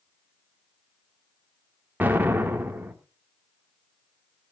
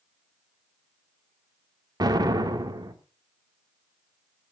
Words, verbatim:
(no speech)